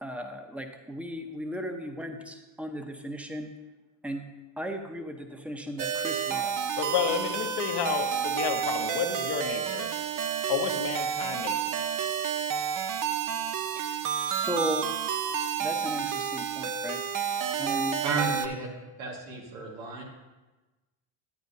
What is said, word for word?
uh, like we we literally went on the definition, and I agree with the definition that Chris brought up. But brother, let me, let me tell you how we have a problem. What is your nature? Or what's mankind's nature? So, that's an interesting point, right? Um, Apparently the capacity for lying.